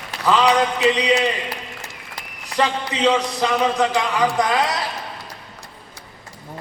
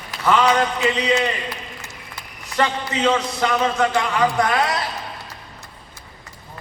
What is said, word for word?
भारत के लिए शक्ति और सामर्थ्य का अर्थ है